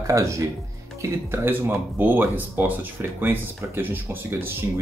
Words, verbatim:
K G, que ele traz uma boa resposta de frequências para que a gente consiga distinguir